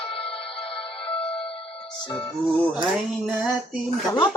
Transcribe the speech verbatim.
Sa buhay natin.